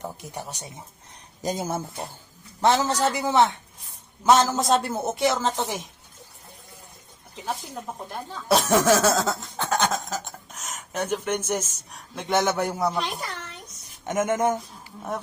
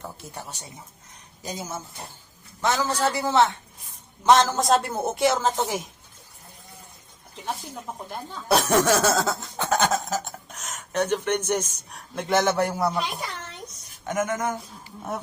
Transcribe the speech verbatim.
O, kita ko sa inyo. Yan yung mama ko. Ma, anong masabi mo, ma? Ma, anong masabi mo? Okay or not okay? Pinapin na ba ko, Dana? Yan si Princess. Naglalaba yung mama ko. Hi, guys. Ano, ano, ano?